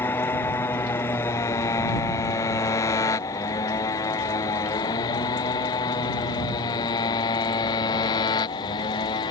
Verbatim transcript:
(no speech)